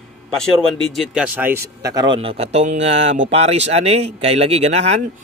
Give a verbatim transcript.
pa sure one digit ka size ta karon no katong uh, mo Paris ani kay lagi ganahan